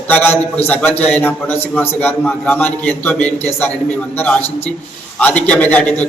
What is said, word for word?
కొత్తగా ఇప్పుడు సర్పంచ్ అయిన పొడ శ్రీనివాస్ గారు మా గ్రామానికి ఎంతో మేలు చేస్తారని మేమందరూ ఆశించి ఆధిక్య మెజార్టీతో